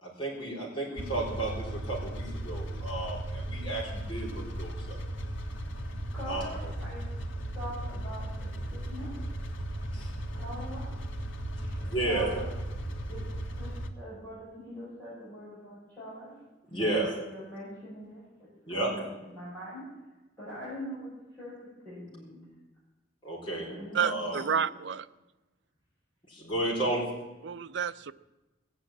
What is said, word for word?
I think we, I think we talked about this a couple of weeks ago, um, and we actually did look at those stuff. Um, I talked about yeah. Yeah. Yeah. But I don't know what church they need. Okay. That's um, the right one. Go ahead, Tony. What was that, sir?